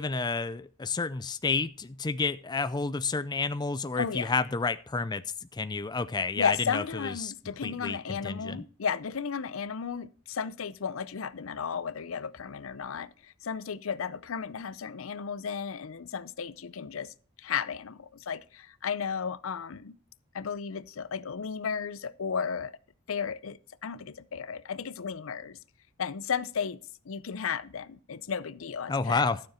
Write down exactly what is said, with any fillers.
in a, a certain state to get a hold of certain animals, or Oh if you yeah. have the right permits, can you? Okay, yeah, Yeah, I didn't know if it was sometimes depending on completely the animal, contingent. yeah, depending on the animal, some states won't let you have them at all, whether you have a permit or not. Some states you have to have a permit to have certain animals in, and then some states you can just have animals. Like I know, um, I believe it's uh, like lemurs or ferret. It's, I don't think it's a ferret. I think it's lemurs. That in some states you can have them. It's no big deal as Oh wow. pets.